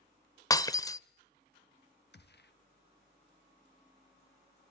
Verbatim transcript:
(no speech)